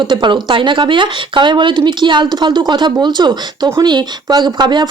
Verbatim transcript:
করতে পারো, তাই না কাবিয়া? কাবিয়া বলে তুমি কি আলতু ফালতু কথা বলছো? তখনই কাবিয়া